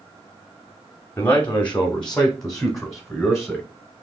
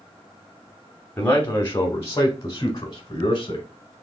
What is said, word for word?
Tonight I shall recite the sutras for your sake.